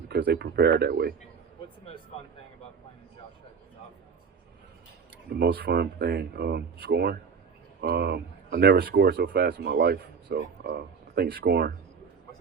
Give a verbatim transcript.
because they prepare that way. What's the most fun thing about playing Josh Heupel's offense? The most fun thing, um, scoring. Um, I never scored so fast in my life, so uh, I think scoring.